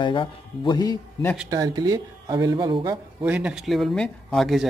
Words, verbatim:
आएगा वही next tyre के लिए अवेलेबल होगा, वही नेक्स्ट लेवल में आगे जाएगा।